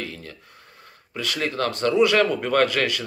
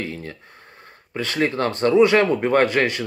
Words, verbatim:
Пришли к нам с оружием убивать женщин.